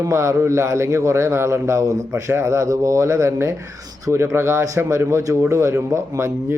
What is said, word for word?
മാറില്ല, അല്ലെങ്കിൽ കുറേ നാളുണ്ടാവുമെന്ന്. പക്ഷേ അത് അതുപോലെ തന്നെ സൂര്യപ്രകാശം വരുമ്പോൾ, ചൂട് വരുമ്പോൾ മഞ്ഞ്